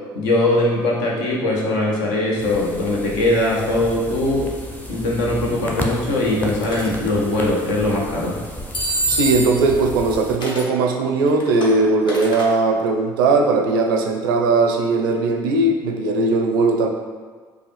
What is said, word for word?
Yo de mi parte aquí pues organizaré eso, donde te quedas, todo tú, intenta no preocuparte mucho y pensar en los vuelos, que es lo más caro. Sí, entonces pues cuando se acerque un poco más junio te volveré a preguntar para pillar las entradas y el Airbnb, me pillaré yo el vuelo también.